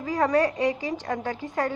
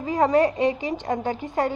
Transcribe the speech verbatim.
अभी हमें एक इंच अंदर की साइड